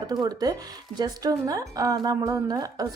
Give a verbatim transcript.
അത് കൊടുത്ത് ജസ്റ്റ് ഒന്ന് നമ്മളൊന്ന്